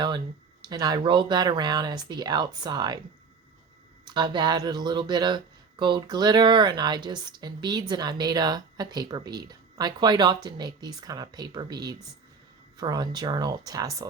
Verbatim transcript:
and, and I rolled that around as the outside. I've added a little bit of gold glitter and I just, and beads, and I made a, a paper bead. I quite often make these kind of paper beads for on journal tassels.